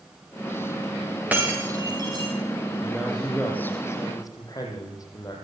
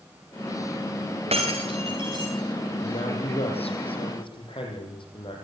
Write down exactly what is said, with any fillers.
Maravilhosa. Muito realmente,